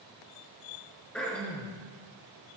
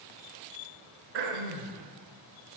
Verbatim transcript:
(no speech)